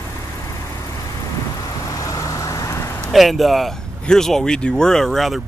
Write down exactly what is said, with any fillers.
And uh, here's what we do. We're a rather